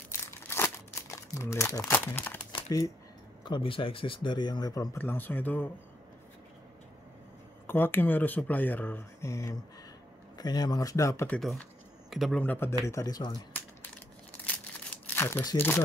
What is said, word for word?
belum lihat efeknya. Tapi kalau bisa eksis dari yang level empat langsung itu Kohakimeru Supplier ini kayaknya emang harus dapat itu. Kita belum dapat dari tadi soalnya. Necklace-nya juga